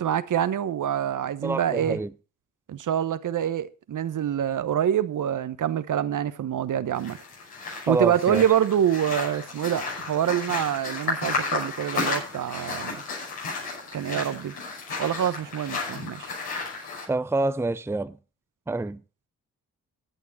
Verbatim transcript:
معاك يعني، وعايزين خلاص بقى يا ايه حبيبي. ان شاء الله كده ايه ننزل آه، قريب ونكمل كلامنا يعني في المواضيع دي عامة. وتبقى خلاص تقول لي ماشي. برضو آه، اسمه ايه ده الحوار اللي انا اللي انا سألتك فيه قبل كده ده اللي هو بتاع كان ايه يا ربي، ولا خلاص مش مهم مش مهم ماشي. طب خلاص ماشي، يلا حبيبي.